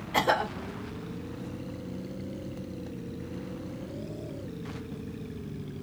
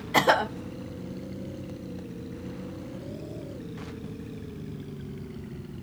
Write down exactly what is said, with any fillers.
(no speech)